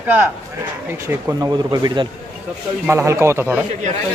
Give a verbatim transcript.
एकशे एकोणनव्वद रुपये बीट झालं. मला हलका होता थोडा.